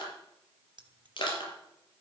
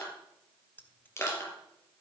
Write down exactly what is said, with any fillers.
(no speech)